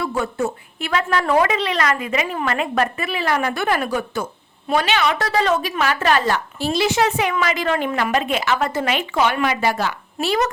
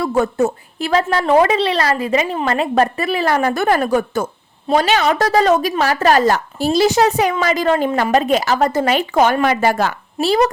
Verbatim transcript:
ಗೊತ್ತು. ಇವತ್ತು ನಾನು ನೋಡಿರಲಿಲ್ಲ ಅಂದಿದ್ರೆ ನಿಮ್ಮ ಮನೆಗೆ ಬರ್ತಿರ್ಲಿಲ್ಲ ಅನ್ನೋದು ನನಗೆ ಗೊತ್ತು. ಮೊನ್ನೆ ಆಟೋದಲ್ಲಿ ಹೋಗಿದ್ ಮಾತ್ರ ಅಲ್ಲ, ಇಂಗ್ಲಿಷಲ್ಲಿ ಸೇವ್ ಮಾಡಿರೋ ನಿಮ್ಮ ನಂಬರ್ಗೆ ಅವತ್ತು ನೈಟ್ ಕಾಲ್ ಮಾಡಿದಾಗ ನೀವು